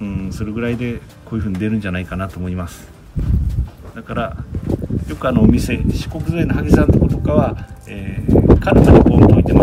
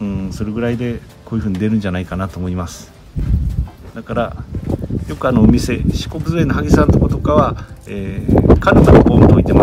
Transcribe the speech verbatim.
うん、それぐらいでこういうふうに出るんじゃないかなと思います。だからよくあのお店、四国添の萩さんのとことかは、えー、カルタをポンと置いてます。